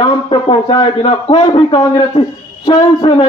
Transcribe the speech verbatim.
काम पे पहुंचाए बिना कोई भी कांग्रेसी चैन से नहीं